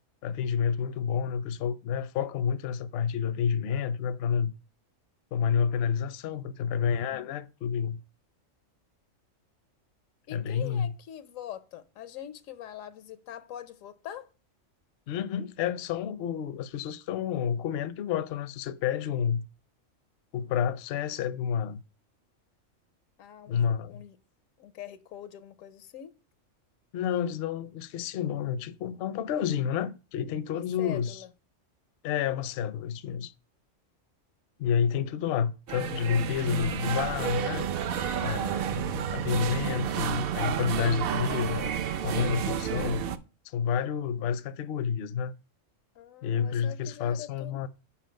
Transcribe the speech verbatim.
atendimento muito bom, né? O pessoal, né, foca muito nessa parte do atendimento, né, para não tomar nenhuma penalização, para tentar ganhar, né? Tudo é E quem é bem. que vota? A gente que vai lá visitar pode votar? Uhum. É, são o- as pessoas que estão comendo que votam, né? Se você pede um, o prato, você recebe uma, Ah, um, uma... um, um Q R Code, alguma coisa assim? Não, eles dão, eu esqueci o nome, é tipo, é um papelzinho, né? Que aí tem Uma todos os... cédula. É, uma cédula, isso mesmo. E aí tem tudo lá, tanto de limpeza do, do vaso, né? É, atendimento, a qualidade da comida, tamanho, são, são vários, várias categorias, né? E aí eu Ah, acredito achava que eles que era façam tudo. uma.